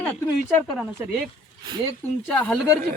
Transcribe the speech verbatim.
ना तुम्ही विचार करा ना सर, एक एक तुमच्या हलगर्जी